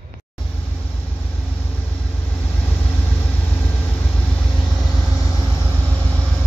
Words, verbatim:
(no speech)